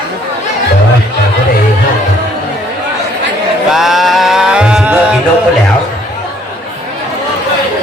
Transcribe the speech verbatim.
cái này và